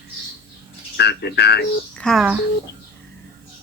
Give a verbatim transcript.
น่าเสียดายค่ะ